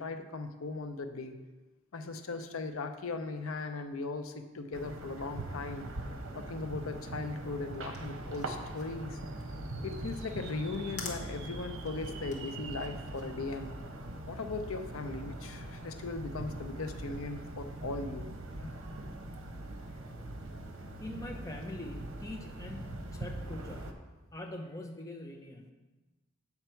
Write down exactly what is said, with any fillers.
I to come home on the day. My sisters tie Rakhi on my hand and we all sit together for a long time, talking about our childhood and laughing at old stories. It feels like a reunion where everyone forgets their busy life for a day. And what about your family? Which festival becomes the biggest union for all you? In my family, Tej and Chhat Puja are the most biggest reunion.